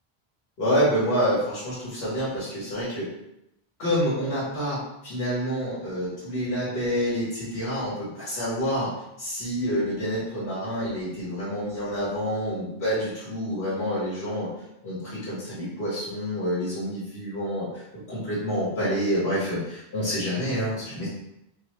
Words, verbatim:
Ouais, ouais, bah, moi, franchement, je trouve ça bien parce que c'est vrai que comme on n'a pas finalement, heu, tous les labels et cetera, on peut pas savoir si, heu, le bien-être marin, il a été vraiment mis en avant ou pas du tout, ou vraiment les gens ont pris comme ça les poissons, heu, les ont mis vivants, heu, complètement empalés, bref, heu, on sait jamais, hein, on sait jamais.